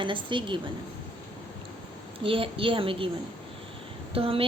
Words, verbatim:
Minus three given है, ये ये हमें गिवन है। तो हमें